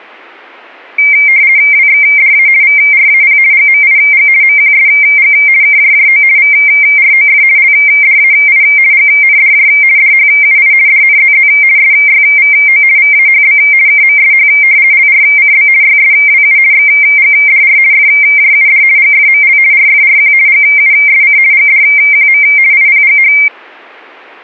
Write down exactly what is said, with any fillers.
(no speech)